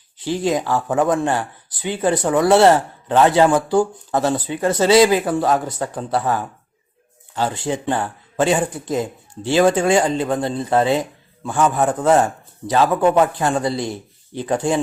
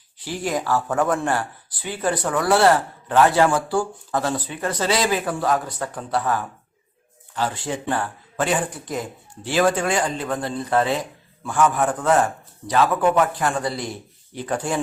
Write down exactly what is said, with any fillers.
ಹೀಗೆ ಆ ಫಲವನ್ನು ಸ್ವೀಕರಿಸಲೊಲ್ಲದ ರಾಜ ಮತ್ತು ಅದನ್ನು ಸ್ವೀಕರಿಸಲೇಬೇಕೆಂದು ಆಗ್ರಹಿಸ್ತಕ್ಕಂತಹ ಆ ಋಷಿಯತ್ನ ಪರಿಹರಿಸಲಿಕ್ಕೆ ದೇವತೆಗಳೇ ಅಲ್ಲಿ ಬಂದು ನಿಲ್ತಾರೆ. ಮಹಾಭಾರತದ ಜಾಬಕೋಪಾಖ್ಯಾನದಲ್ಲಿ ಈ ಕಥೆಯನ್ನು